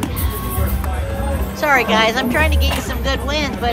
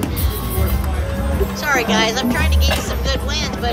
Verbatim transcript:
Sorry guys, I'm trying to give you some good wins, but